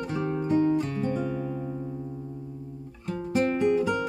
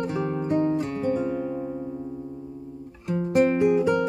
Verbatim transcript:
(no speech)